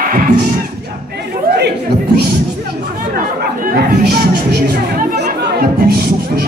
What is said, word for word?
La puissance de Jésus. La puissance de Jésus. La puissance de Jésus.